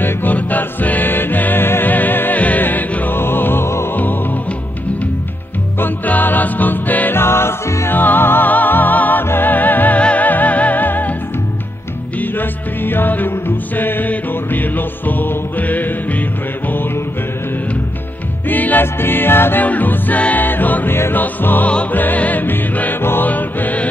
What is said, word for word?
de cortarse negro contra las constelaciones, y la estría de un lucero rielo sobre mi revólver, y la estría de un lucero rielo sobre mi revólver.